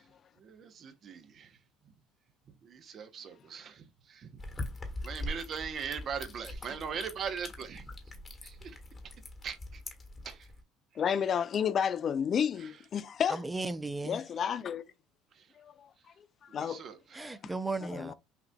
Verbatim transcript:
Yes, indeed. We sapsuckers. Blame anything and anybody black. Blame it on anybody that's black. Blame it on anybody but me. I'm Indian. That's what I heard. What's up? Good morning, y'all.